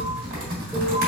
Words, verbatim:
(no speech)